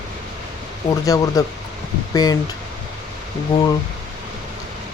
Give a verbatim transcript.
ऊर्जावर्धक paint, गूळ